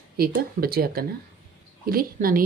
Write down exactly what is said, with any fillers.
ಈಗ ಬಜ್ಜಿ ಹಾಕೋಣ. ಇಲ್ಲಿ ನಾನು